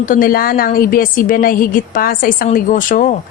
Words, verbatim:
nila ng A B S C B N ay higit pa sa isang negosyo.